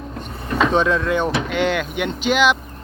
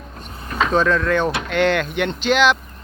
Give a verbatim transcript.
ตัวเร็วๆแอร์เย็นเจี๊ยบ